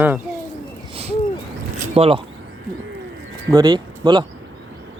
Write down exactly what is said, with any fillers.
હા બોલો ગોરી બોલો